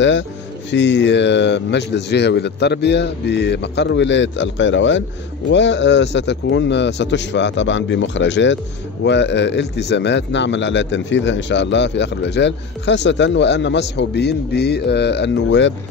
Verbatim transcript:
في مجلس جهوي للتربية بمقر ولاية القيروان، وستكون ستشفع طبعا بمخرجات والتزامات نعمل على تنفيذها إن شاء الله في آخر الأجال، خاصة وأن مصحوبين بالنواب